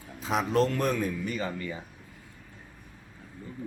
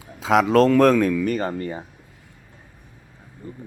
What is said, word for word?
ถาดลงเมืองนี่มีกับเมีย